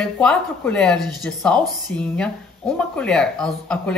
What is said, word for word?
quatro colheres de salsinha, uma colher, a, a colher